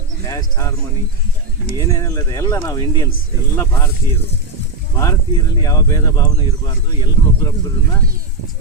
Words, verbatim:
ಲ್ಯಾಸ್ಟ್ harmony ಏನೇನೆಲ್ಲ ಇದೆ ಎಲ್ಲ ನಾವು ಇಂಡಿಯನ್ಸ್ ಎಲ್ಲ ಭಾರತೀಯರು. ಭಾರತೀಯರಲ್ಲಿ ಯಾವ ಭೇದ ಭಾವನೆ ಇರಬಾರ್ದು. ಎಲ್ಲರೂ ಒಬ್ಬರೊಬ್ಬರನ್ನ